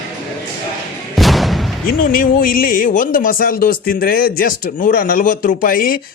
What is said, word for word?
ಇನ್ನು ನೀವು ಇಲ್ಲಿ ಒಂದು ಮಸಾಲೆ ದೋಸೆ ತಿಂದರೆ ಜಸ್ಟ್ ನೂರ ನಲ್ವತ್ತು ರೂಪಾಯಿ